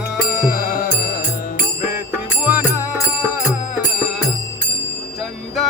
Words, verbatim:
बेती बुवाना Chanda